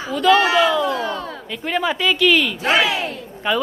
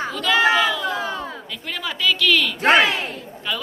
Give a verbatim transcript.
उदो उदो एकविरा माते की जय।